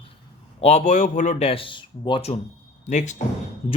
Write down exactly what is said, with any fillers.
অবয়ব হলো ড্যাশ বচন। নেক্সট,